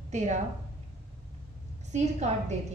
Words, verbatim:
तेरा सिर काट देती